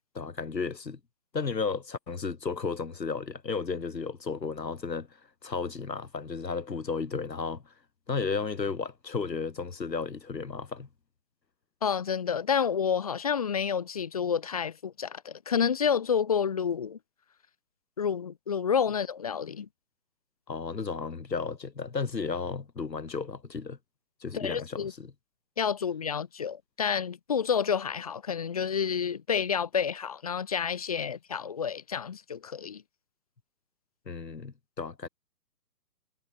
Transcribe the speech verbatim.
对啊，感觉也是。但你有没有尝试做过中式料理啊？因为我之前就是有做过，然后真的超级麻烦，就是它的步骤一堆，然后然后也要用一堆碗，就我觉得中式料理特别麻烦。嗯，真的，但我好像没有自己做过太复杂的，可能只有做过卤卤卤肉那种料理。哦，那种好像比较简单，但是也要卤蛮久的，我记得就是一对，两就是个小时。要煮比较久，但步骤就还好，可能就是备料备好，然后加一些调味，这样子就可以。嗯，对啊，